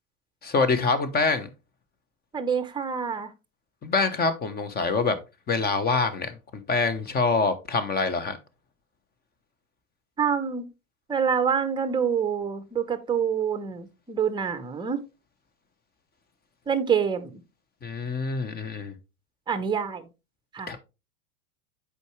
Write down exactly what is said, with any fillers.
สวัสดีครับคุณแป้งสวัสดีค่ะคุณแป้งครับผมสงสัยว่าแบบเวลาว่างเนี่ยคุณแป้งชอบทำอะไรเหรอฮะทำเวลาว่างก็ดูดูการ์ตูนดูหนังเล่นเกมอืมอืมอืมอ่านนิยายค่ะครับ